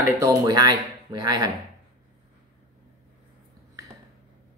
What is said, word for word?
Adeton mười hai, mười hai hình.